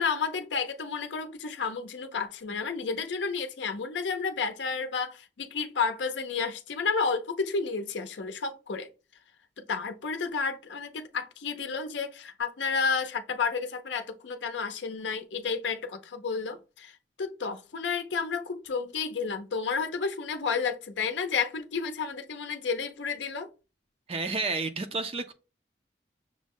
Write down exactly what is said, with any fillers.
তা আমাদের ব্যাগে তো মনে করো কিছু শামুক ঝিনুক আছে, মানে আমরা নিজেদের জন্য নিয়েছি, এমন না যে আমরা বেচার বা বিক্রির পারপাসে নিয়ে আসছি, মানে আমরা অল্প কিছুই নিয়েছি আসলে শখ করে। তো তারপরে তো গার্ড আমাদেরকে আটকিয়ে দিল যে আপনারা সাতটা পার হয়ে গেছে, আপনারা এতক্ষণও কেন আসেন নাই, এই টাইপের একটা কথা বললো। তো তখন আর কি আমরা খুব চমকেই গেলাম। তোমার হয়তো বা শুনে ভয় লাগছে তাই না, যে এখন কি হয়েছে, আমাদেরকে মনে হয় জেলেই পুরে দিল। হ্যাঁ হ্যাঁ, এটা তো আসলে